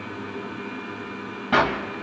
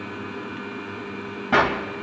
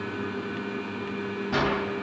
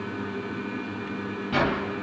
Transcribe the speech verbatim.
(no speech)